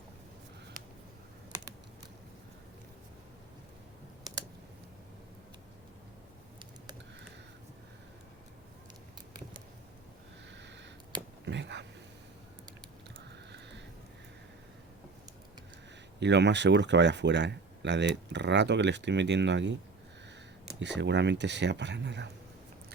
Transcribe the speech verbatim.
Venga. Y lo más seguro es que vaya fuera, ¿eh? La de rato que le estoy metiendo aquí. Y seguramente sea para nada.